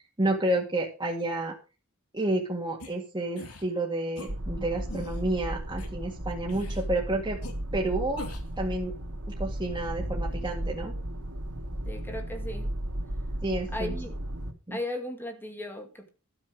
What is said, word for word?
No creo que haya, eh, como ese estilo de de gastronomía aquí en España mucho, pero creo que Perú también cocina de forma picante, ¿no? Sí, creo que sí. Sí, en sus ¿Hay hay algún platillo que